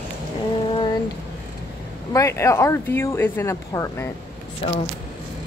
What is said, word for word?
And right, our view is an apartment, so